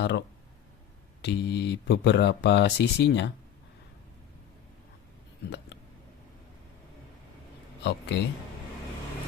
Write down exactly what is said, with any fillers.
taruh di beberapa sisinya. Bentar. Oke.